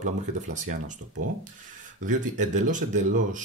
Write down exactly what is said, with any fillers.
απλά μου έρχεται φλασιά να σου το πω, διότι εντελώς εντελώς